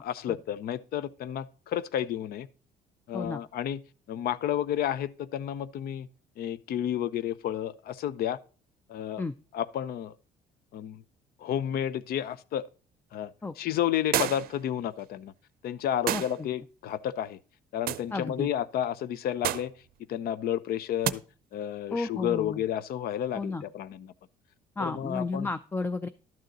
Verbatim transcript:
असलं तर. नाहीतर त्यांना खरंच काही देऊ नये. अ, हो ना. आणि माकडं वगैरे आहेत, तर त्यांना मग तुम्ही ए केळी वगैरे फळं असं द्या. अ, हं. आपण अं, होममेड जे असतं अ, हो. शिजवलेले पदार्थ देऊ नका त्यांना. त्यांच्या आरोग्याला नक्कीच. ते घातक आहे. कारण अगदी. त्यांच्यामध्येही आता असं दिसायला लागलंय, की त्यांना ब्लड प्रेशर, अ, हो, शुगर हो. वगैरे असं व्हायला हो लागलं ना. त्या प्राण्यांना पण. तर हां, मग म्हणजे आपण माकड वगैरे